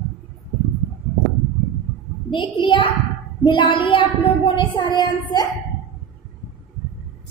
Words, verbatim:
देख लिया, मिला लिया आप लोगों ने सारे आंसर।